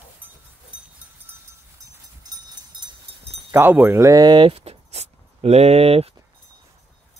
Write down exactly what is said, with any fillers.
Cowboy, left, left.